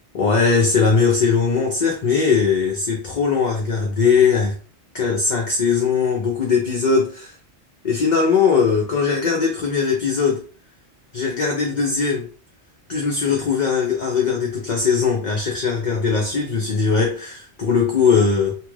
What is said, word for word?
Ouais, c'est la meilleure série au monde, certes, mais c'est trop long à regarder. euh, Cinq saisons, beaucoup d'épisodes. Et finalement, euh, quand j'ai regardé le premier épisode, j'ai regardé le deuxième, puis je me suis retrouvé à, à regarder toute la saison et à chercher à regarder la suite. Je me suis dit, ouais, pour le coup, euh,